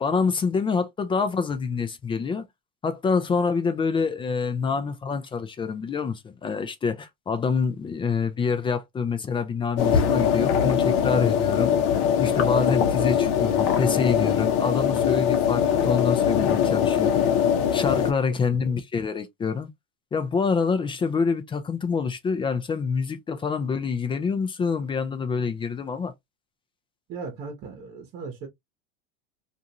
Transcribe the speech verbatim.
Bana mısın demiyor. Hatta daha fazla dinleyesim geliyor. Hatta sonra bir de böyle e, name falan çalışıyorum biliyor musun? E, işte adamın e, bir yerde yaptığı mesela bir name hoşuma gidiyor. Onu tekrar ediyorum. İşte bazen tize çıkıyorum. Pese ediyorum. Adamın söylediği farklı tonda söylemeye çalışıyorum. Şarkılara kendim bir şeyler ekliyorum. Ya bu aralar işte böyle bir takıntım oluştu. Yani sen müzikle falan böyle ilgileniyor musun? Bir anda da böyle girdim ama. Ya kanka, sana şöyle